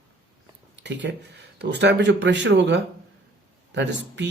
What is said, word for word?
ठीक है, तो उस टाइम पे जो प्रेशर होगा दैट इज पी